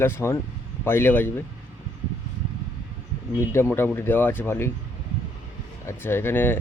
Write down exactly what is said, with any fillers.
Plus horn পাইলে বাজবে। মিডটা মোটামুটি দেওয়া আছে ভালোই। আচ্ছা, এখানে